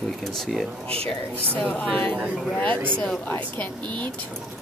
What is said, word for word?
We can see it. Sure. So I'm red, so I can eat.